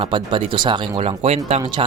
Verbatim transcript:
Napadpad dito sa aking walang kwentang channel